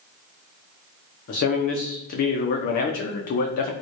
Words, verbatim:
Assuming this to be the work of an amateur to what definition?